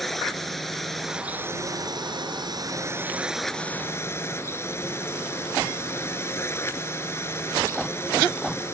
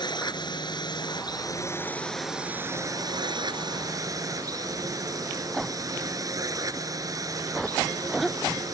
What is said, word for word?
(no speech)